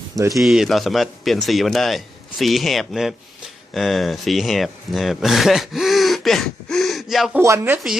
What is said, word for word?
โดยที่เราสามารถเปลี่ยนสีมันได้สีแหบนะครับอ่าสีแหบนะครับ เปลี่ยนอย่าผวนนะสี